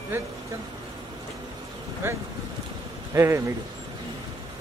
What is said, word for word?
Hey, hey, media.